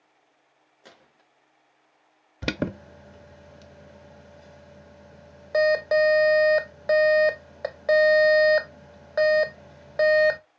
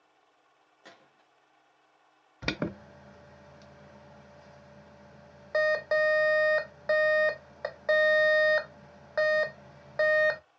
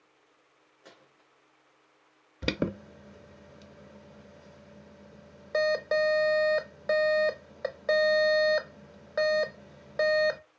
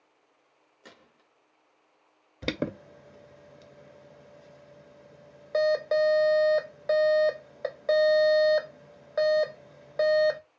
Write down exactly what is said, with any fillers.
(no speech)